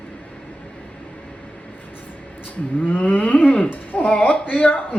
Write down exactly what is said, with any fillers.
อืมอ๋อเตี้ย